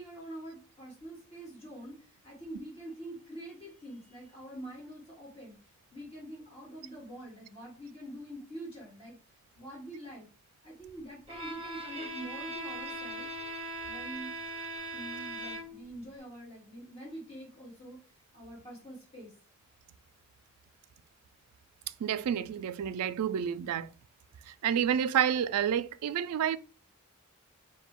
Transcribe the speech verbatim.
here on our personal space zone, I think we can think creative things, like our mind also open. We can think out of the world, like what we can do in future, like what we like. I think that time we can connect more to ourselves when mm, like we enjoy our like we, when we take also our personal space. Definitely, definitely. I do believe that. And even if I'll uh, like, even if I